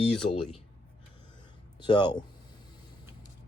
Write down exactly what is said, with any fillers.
easily. So